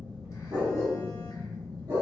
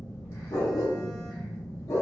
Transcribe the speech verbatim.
(no speech)